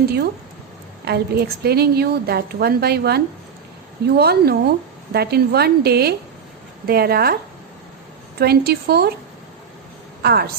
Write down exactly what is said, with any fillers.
you, I'll be explaining you that one by one. You all know that in one day there are twenty-four hours.